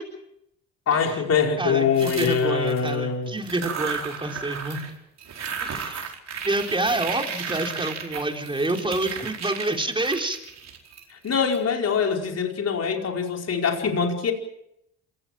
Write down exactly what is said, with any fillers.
Ai, que Cara, que vergonha, cara. vergonha. Que vergonha que eu passei, mano. Pior que, ah, é óbvio que elas ficaram com ódio, né? Eu falando que o bagulho é chinês. Não, e o melhor, elas dizendo que não é, e talvez você ainda afirmando que é.